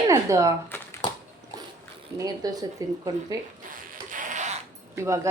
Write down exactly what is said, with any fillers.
ಏನದು ನೀರು ದೋಸೆ ತಿನ್ಕೊಂಡ್ವಿ. ಇವಾಗ